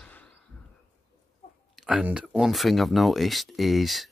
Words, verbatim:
And one thing I've noticed is